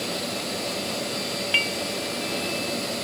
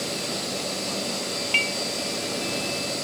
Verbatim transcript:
(no speech)